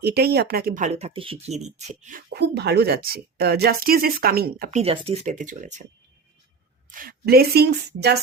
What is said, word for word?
এটাই আপনাকে ভালো থাকতে শিখিয়ে দিচ্ছে। খুব ভালো যাচ্ছে, জাস্টিস ইজ কামিং, আপনি জাস্টিস পেতে চলেছেন। Blessings, just